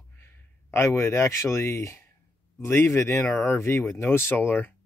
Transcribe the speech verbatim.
I would actually leave it in our R V with no solar